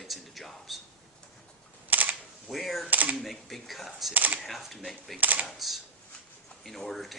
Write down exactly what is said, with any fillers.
It's into jobs. Where can you make big cuts if you have to make big cuts in order to